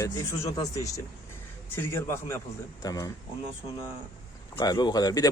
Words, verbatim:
Evet, egzoz contası değişti. Trigger bakım yapıldı. Tamam. Ondan sonra galiba bu kadar. Bir de